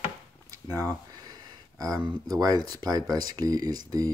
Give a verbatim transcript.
Now, um, the way it's played basically is the